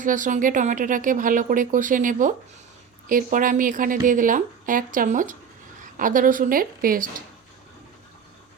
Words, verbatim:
মশলার সঙ্গে টমেটোটাকে ভালো করে কষে নেব। এরপর আমি এখানে দিয়ে দিলাম এক চামচ আদা রসুনের পেস্ট।